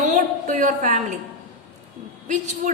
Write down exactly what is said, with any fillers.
note to your family, which would